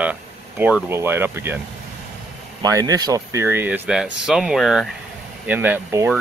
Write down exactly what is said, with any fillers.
uh, board will light up again. My initial theory is that somewhere in that board